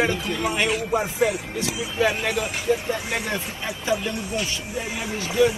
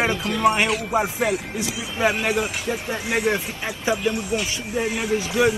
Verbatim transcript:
Better come around here, we gotta fail. This big rap nigga, get that nigga. If you act up, then we gon' shoot that nigga. It's good.